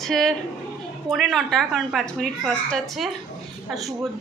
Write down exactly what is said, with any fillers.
পৌনে নটা, কারণ পাঁচ মিনিট ফার্স্ট আছে। আর শুভ